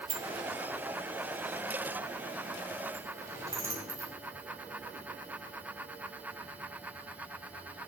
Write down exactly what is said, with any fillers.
(no speech)